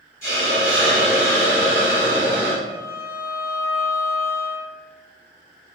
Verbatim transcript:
(no speech)